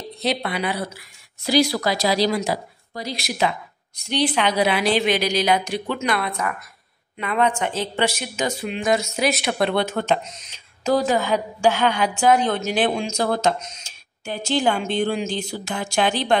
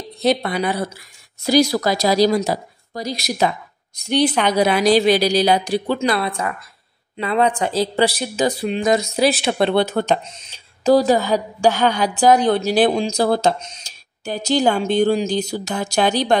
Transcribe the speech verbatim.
हे पाहणार आहोत. श्री शुकाचार्य म्हणतात, परीक्षिता, श्री सागराने वेढलेला त्रिकूट नावाचा नावाचा एक प्रसिद्ध सुंदर श्रेष्ठ पर्वत होता. तो दहा दहा हजार योजने उंच होता. त्याची लांबी रुंदी सुद्धा चारी बाजू